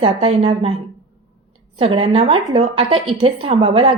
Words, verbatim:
जाता येणार नाही. सगळ्यांना वाटलं आता इथेच थांबावं लागेल.